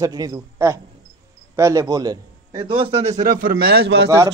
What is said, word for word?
छटनी तू ए पहले बोले ए दोस्तां दे सिर्फ फरमाइश वास्ते